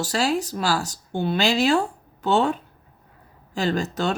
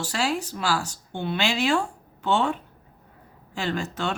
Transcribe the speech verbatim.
seis más un medio por el vector